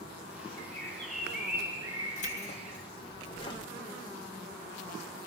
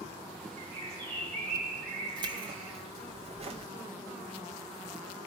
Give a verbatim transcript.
(no speech)